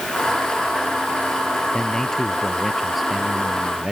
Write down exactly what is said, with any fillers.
Then nature will grow rich and spend